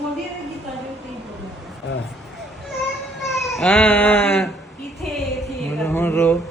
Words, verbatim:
ਹਾਂ ਹਾਂ ਕਿਥੇ ਇਥੇ ਹੁਣ ਰੋ